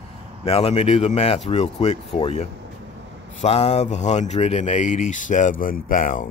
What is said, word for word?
Now let me do the math real quick for you. five hundred eighty-seven pounds.